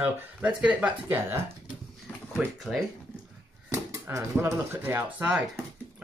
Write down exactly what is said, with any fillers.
So let's get it back together quickly and we'll have a look at the outside.